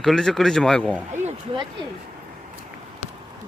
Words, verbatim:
걸리적거리지 말고. 이거 줘야지.